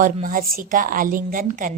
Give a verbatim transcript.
और महर्षि का आलिंगन करने